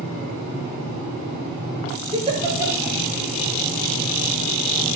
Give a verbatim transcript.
(no speech)